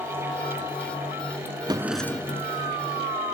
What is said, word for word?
(no speech)